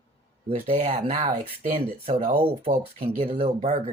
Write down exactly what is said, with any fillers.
which they have now extended so the old folks can get a little burger